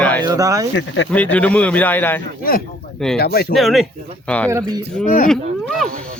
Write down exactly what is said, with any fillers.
ได้ได้มีอยู่ในมือมีได้ได้นี่เนี่ยนี่